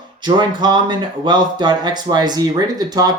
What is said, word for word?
Join Commonwealth dot X Y Z right at the top.